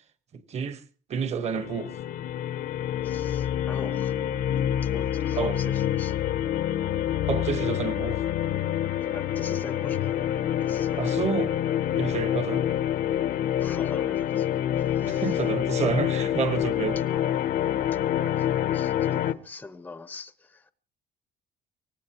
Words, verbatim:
Fiktiv bin ich aus einem Buch. Auch. Und Auch. hauptsächlich. Hauptsächlich aus einem Buch. Ja, das ist ein Ursprung. Das ist Ach so, bin ich irgendwas drin? Verdammt, das war, war mir zu blöd. Ich bin ein bisschen lost.